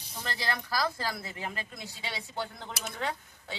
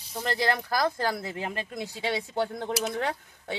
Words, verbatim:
তোমরা যেরকম খাও সেরকম দেবে। আমরা একটু মিষ্টিটা বেশি পছন্দ করি বন্ধুরা, ওই